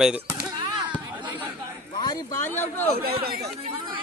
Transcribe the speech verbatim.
ఐదు.